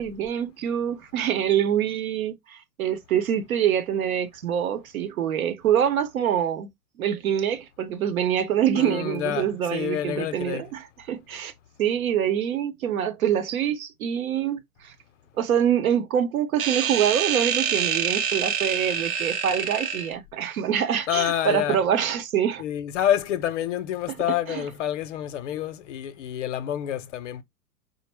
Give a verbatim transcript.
el GameCube, el Wii, este, sí, te llegué a tener Xbox y jugué. Jugaba más como el Kinect, porque pues venía con el Kinect, mm, entonces ya, estaba sí, bien entretenida. Sí, y de ahí, ¿qué más? Pues la Switch y... O sea, en, en compu casi no he jugado, lo único que me llegué a instalar fue de que Fall Guys y ya, para, ah, para ya. probarlo, sí. Y sabes que también yo un tiempo estaba con el Fall Guys con mis amigos y, y el Among Us también.